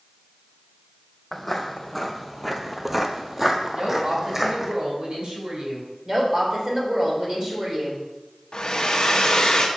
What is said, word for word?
No office in the world would insure you. No office in the world would insure you.